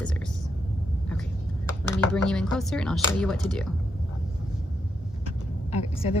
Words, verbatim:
scissors. Okay, let me bring you in closer and I'll show you what to do. Okay, so the